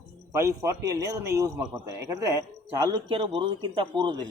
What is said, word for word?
Five ಫಾರ್ಟಿಯಲ್ಲಿ ಅದನ್ನು use ಮಾಡ್ಕೊತಾರೆ. ಯಾಕಂದರೆ ಚಾಲುಕ್ಯರು ಬರೋದಕ್ಕಿಂತ ಪೂರ್ವದಲ್ಲಿ